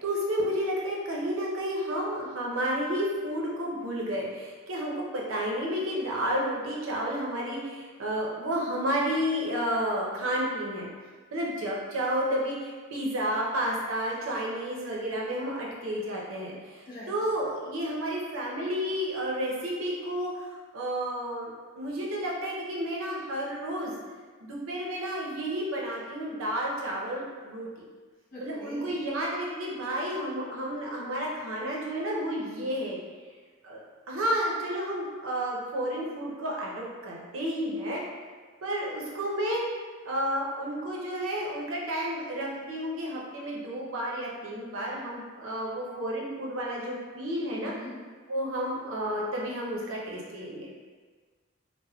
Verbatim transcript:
तो उसमें मुझे लगता है कहीं न कहीं हम हमारे ही फूड को भूल गए कि हमको पता ही नहीं भी कि दाल, रोटी, चावल हमारी अ, वो हमारी अ, खान-पीन है। मतलब जब चाहो तभी पिज़्ज़ा, पास्ता, चाइनीज़ वगैरह में हम अटके ही जाते हैं। राइट। तो ये हमारी फैमिली अ, रेसिपी को अ, मुझे तो लगता है कि मैं ना हर रोज़ दोपहर में ना यही बनाती हूँ दाल, चावल, रोटी। मतलब ओके। उनको याद रहे कि भाई हम हम हमारा खाना जो है ना वो ये है। अ, हाँ, चलो हम अ, फॉरेन फूड को अडॉप्ट करते ही हैं, पर उसको मैं अ, उनको जो है उनका टाइम रखती हूँ कि हफ्ते में दो बार या तीन बार हम अ, वो फॉरेन फूड वाला जो फ़ील है हुँ, ना, हुँ। वो हम अ, तभी हम उसका टेस्ट लेंगे।